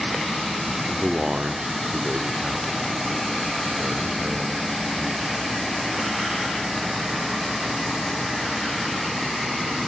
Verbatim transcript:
Go on to the account. Okay.